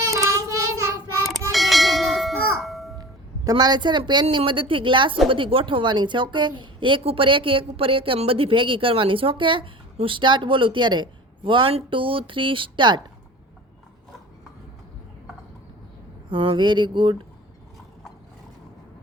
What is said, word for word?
તમારે છે ને પેનની મદદથી ગ્લાસો બધી ગોઠવવાની છે. ઓકે, એક ઉપર એક એક ઉપર એક એમ બધી ભેગી કરવાની છે. ઓકે, હું સ્ટાર્ટ બોલું ત્યારે વન ટુ થ્રી સ્ટાર્ટ. હા, વેરી ગુડ.